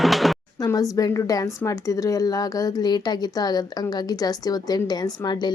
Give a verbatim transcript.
ನಮ್ಮ husband dance ಮಾಡ್ತಿದ್ರು ಎಲ್ಲ. ಆಗ ಲೇಟ್ ಆಗಿತ್ತು, ಆಗ ಹಂಗಾಗಿ ಜಾಸ್ತಿ ಹೊತ್ತೇನು ಡ್ಯಾನ್ಸ್ ಮಾಡಲಿಲ್ಲ.